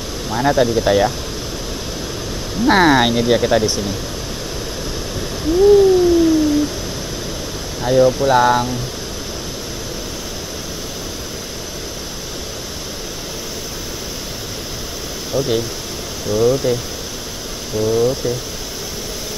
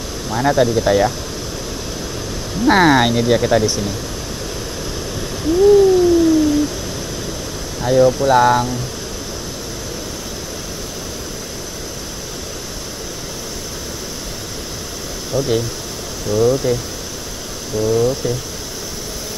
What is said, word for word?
Mana tadi kita ya? Nah, ini dia kita di sini. Hmm. Ayo pulang. Oke. Oke. Oke.